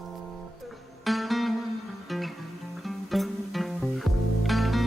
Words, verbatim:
(no speech)